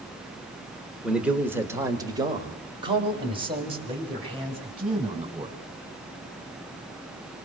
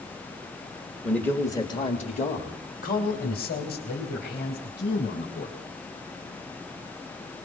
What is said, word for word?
When the Gillies had time to be gone, Connell and his sons laid their hands again on the order.